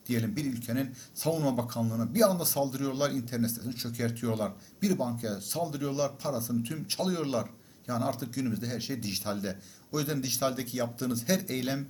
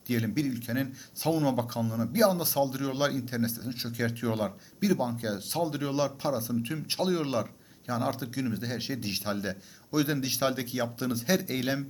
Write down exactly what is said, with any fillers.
diyelim bir ülkenin Savunma Bakanlığı'na bir anda saldırıyorlar, internet sitesini çökertiyorlar. Bir bankaya saldırıyorlar, parasını tüm çalıyorlar. Yani artık günümüzde her şey dijitalde. O yüzden dijitaldeki yaptığınız her eylem